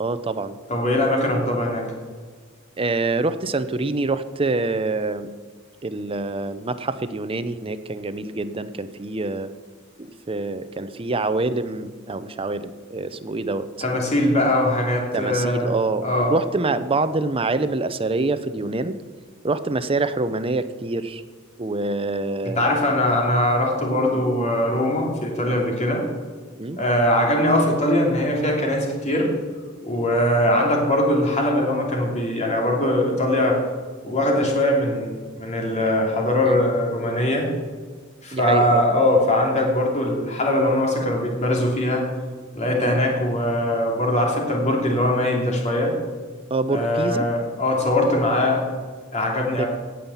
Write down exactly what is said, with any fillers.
اه طبعا. طب وايه الاماكن اللي رحتها هناك؟ آه رحت سانتوريني، رحت آه ال- المتحف اليوناني هناك كان جميل جدا. كان فيه آه في كان فيه عوالم او مش عوالم، آه اسمه ايه دوت. تماثيل بقى وحاجات تماثيل. اه اه. ورحت مع بعض المعالم الأثرية في اليونان. رحت مسارح رومانية كتير و انت عارف انا انا رحت برضو روما في ايطاليا قبل كده. مم؟ آه عجبني قوي في ايطاليا ان هي فيها كنائس كتير، وعندك برضو الحلب اللي هم كانوا بي يعني برضو ايطاليا واخده شويه من من الحضاره الرومانيه. دي فا حقيقة. اه فعندك برضو الحلبة اللي هم مثلا كانوا بيتبارزوا فيها، لقيتها هناك. وبرضو عارف انت البرج اللي هو مايل ده شويه. اه برج بيزا. اه آه، اتصورت معاه، عجبني ج- أوي.